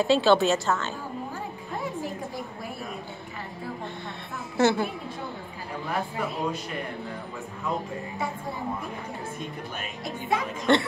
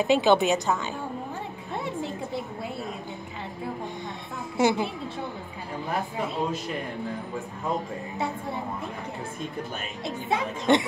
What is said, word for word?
I think it'll be a tie. Oh, Moana could make a big wave and kind of throw both of us off. The game control was kind of Unless right? the ocean was helping. That's what I'm thinking. Because he could, like... Exactly.